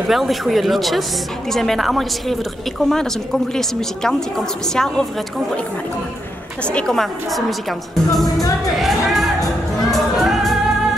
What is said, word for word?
Geweldig goede liedjes. Die zijn bijna allemaal geschreven door Ekoma. Dat is een Congolese muzikant. Die komt speciaal over uit Congo. Ekoma, Ekoma. Dat is Ekoma, dat is een muzikant.